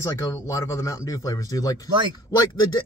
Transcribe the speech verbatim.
It's like a lot of other Mountain Dew flavors, dude. Like, like, like the